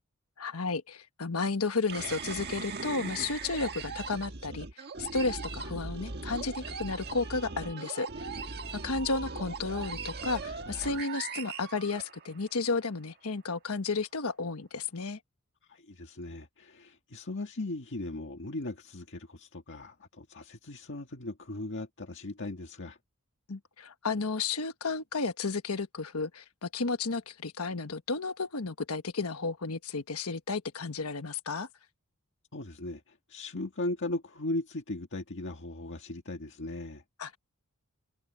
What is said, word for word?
はい。まあ、マインドフルネスを続けると、まあ、集中力が高まったり、ストレスとか不安をね、感じにくくなる効果があるんです。まあ、感情のコントロールとか、まあ、睡眠の質も上がりやすくて、日常でもね、変化を感じる人が多いんですね。いいですね。忙しい日でも無理なく続けるコツとか、あと挫折しそうな時の工夫があったら知りたいんですが。うん、あの、習慣化や続ける工夫、まあ、気持ちの切り替えなど、どの部分の具体的な方法について知りたいって感じられますか？そうですね。習慣化の工夫について具体的な方法が知りたいですね。